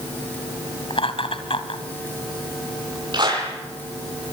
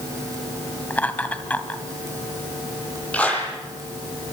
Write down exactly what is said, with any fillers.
(no speech)